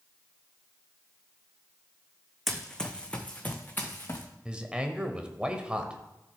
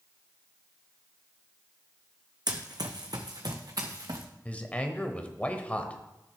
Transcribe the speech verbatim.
His anger was white hot.